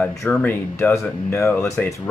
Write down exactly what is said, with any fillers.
uh, Germany doesn't know, let's say it's